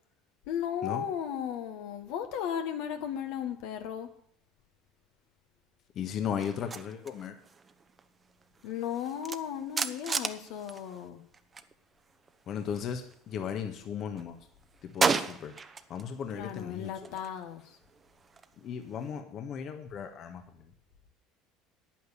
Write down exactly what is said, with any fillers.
¿no? No, vos te vas a animar a comerle a un perro. Y si no hay otra cosa que comer. No, no digas eso. Bueno, entonces llevar insumos nomás, tipo de súper. Vamos a suponer que Claro, tenemos insumos. enlatados. Y vamos, vamos a ir a comprar armas también.